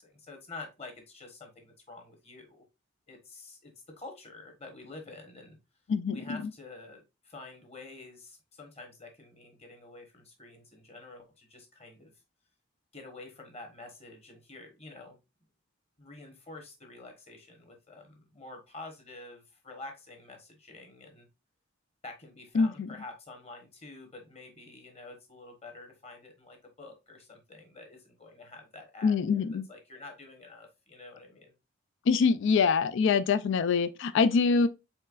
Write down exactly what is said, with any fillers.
So it's not like it's just something that's wrong with you. It's it's the culture that we live in, and we have Mhm. to find ways. Sometimes that can mean getting away from screens in general to just kind of get away from that message and hear, you know, reinforce the relaxation with um, more positive, relaxing messaging. And that can be found Mhm. perhaps online too, but maybe, you know, it's a little better to find it in like a book or something that isn't going to have that ad there that's Mhm. like, you're not doing enough. You know what I mean? Yeah, yeah, definitely. I do